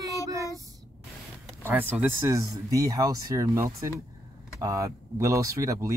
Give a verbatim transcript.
Neighbors. All right, so this is the house here in Milton, uh, Willow Street, I believe.